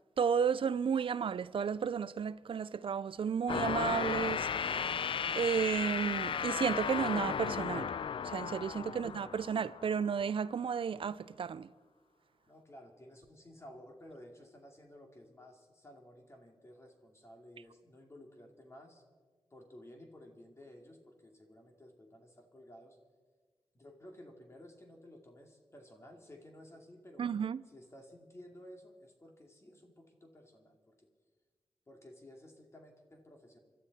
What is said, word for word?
Todos son muy amables, todas las personas con, la, con las que trabajo son muy amables eh, y siento que no es nada personal, o sea, en serio siento que no es nada personal, pero no deja como de afectarme. No, claro, tienes un sinsabor, pero de hecho están haciendo lo que es más salomónicamente responsable y es no involucrarte más por tu bien y por el bien de ellos, porque seguramente después van a estar colgados. Yo creo que lo primero es que no te lo tomes personal. Sé que no es así, pero Ujú. si estás sintiendo eso es porque sí es un poquito personal, porque, porque si es estrictamente profesional.